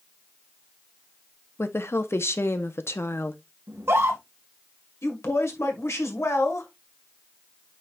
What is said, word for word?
with the healthy shame of a child. You boys might wish as well.